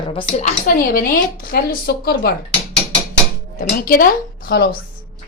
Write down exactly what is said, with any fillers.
بس الاحسن يا بنات تخلي السكر بره. تمام كده خلاص.